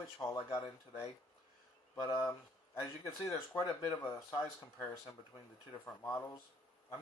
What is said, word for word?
Switch haul I got in today. But um, as you can see, there's quite a bit of a size comparison between the two different models.